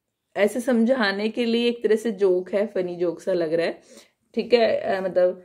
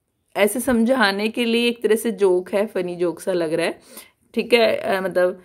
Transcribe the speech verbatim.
ऐसे समझाने के लिए एक तरह से जोक है, फनी जोक सा लग रहा है, ठीक है, मतलब